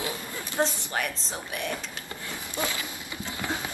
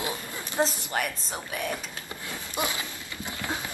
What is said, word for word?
This is why it's so big.